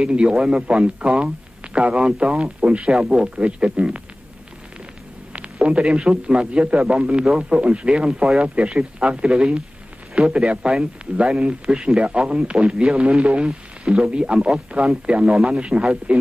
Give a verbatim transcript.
gegen die Räume von Caen, Carentan und Cherbourg richteten. Unter dem Schutz massierter Bombenwürfe und schweren Feuers der Schiffsartillerie führte der Feind seinen zwischen der Orne und Weermündung sowie am Ostrand der normannischen Halbinsel